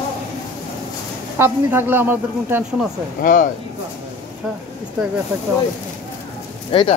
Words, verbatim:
আপনি থাকলে আমাদের কোনো টেনশন আছে? হ্যাঁ, হ্যাঁ, এইটা